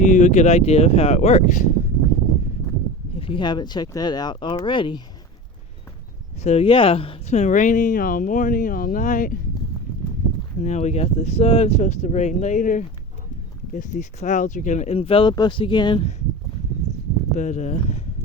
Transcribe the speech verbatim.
you a good idea of how it works, if you haven't checked that out already. So yeah, it's been raining all morning, all night, and now we got the sun. It's supposed to rain later. Guess these clouds are going to envelop us again, but uh